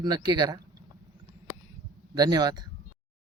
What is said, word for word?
नक्की करा. धन्यवाद.